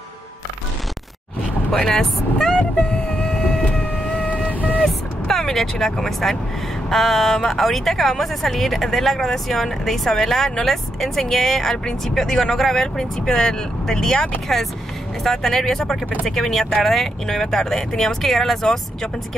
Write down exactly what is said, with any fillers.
Buenas tardes, familia chula, ¿cómo están? Um, ahorita acabamos de salir de la graduación de Isabela. No les enseñé al principio, digo, no grabé al principio del, del día porque estaba tan nerviosa porque pensé que venía tarde y no iba tarde. Teníamos que llegar a las dos. Yo pensé que